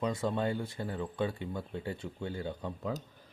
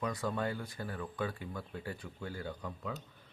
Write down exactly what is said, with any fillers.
પણ સમાયેલું છે અને રોકડ કિંમત પેટે ચૂકવેલી રકમ પણ